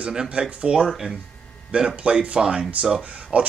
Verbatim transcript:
an M P E G four, and then it played fine. So I'll